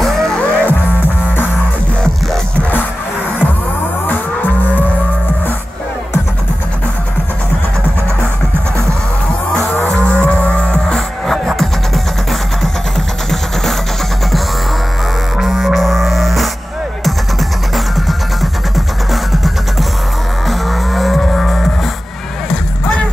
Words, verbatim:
(no speech)